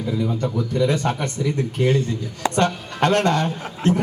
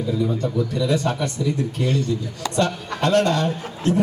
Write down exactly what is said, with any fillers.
ನೀವಂತ ಗೊತ್ತಿರೋದೇ ಸಾಕಷ್ಟು ಸರಿ ಇದನ್ನ ಕೇಳಿದೀವಿ. ಅಲ್ಲಣ್ಣ